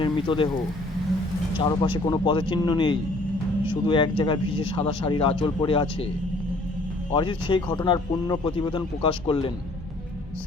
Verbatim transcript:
মৃতদেহ। চারপাশে কোনো পদচিহ্ন নেই, শুধু এক জায়গায় ভিজে সাদা শাড়ির আঁচল পড়ে আছে। অরিজিৎ সেই ঘটনার পূর্ণ প্রতিবেদন প্রকাশ করলেন।